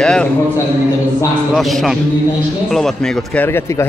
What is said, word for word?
El. Lassan a lovat még ott kergetik.